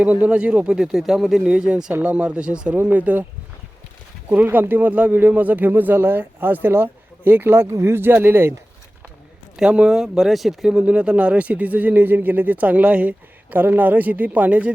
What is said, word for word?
बंधूंना जी रोपं देतो आहे त्यामध्ये नियोजन सल्ला मार्गदर्शन सर्व मिळतं। कुरुल कामतीमधला व्हिडिओ माझा फेमस झाला आहे। आज त्याला एक लाख व्ह्यूज जे आलेले आहेत त्यामुळं बऱ्याच शेतकरी बंधूंनी आता नारळ शेतीचं जे नियोजन केलं ते चांगलं आहे, कारण नारळ शेती पाण्याचे